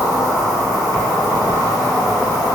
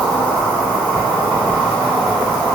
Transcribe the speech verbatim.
(no speech)